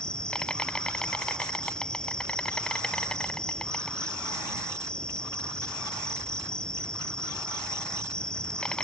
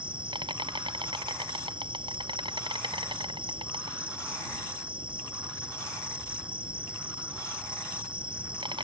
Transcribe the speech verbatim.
(no speech)